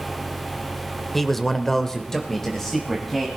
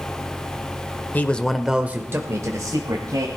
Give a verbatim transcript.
He was one of those who took me to the secret cave.